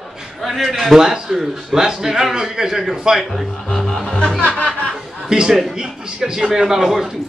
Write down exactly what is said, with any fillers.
Right here, Dad. Blaster, Blaster. I mean, I don't know if you guys are going to fight. He said, he, he's going to see a man about a horse, too.